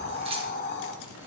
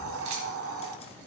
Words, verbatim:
(no speech)